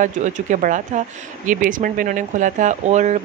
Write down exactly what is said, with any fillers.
जो चूँकि बड़ा था, ये बेसमेंट में इन्होंने खोला था और